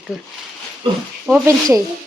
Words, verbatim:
Open చేయి.